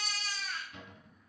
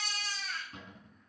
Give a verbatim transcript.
(no speech)